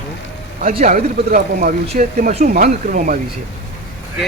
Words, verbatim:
આજે આવેદનપત્ર આપવામાં આવ્યું છે તેમાં શું માંગ કરવામાં આવી છે કે